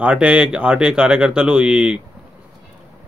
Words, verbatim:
RTI RTI కార్యకర్తలు ఈ